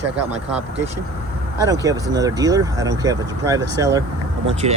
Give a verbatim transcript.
Check out my competition. I don't care if it's another dealer. I don't care if it's a private seller. I want you to